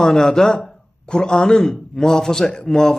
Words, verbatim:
manada Kur'an'ın muhafaza muhafaza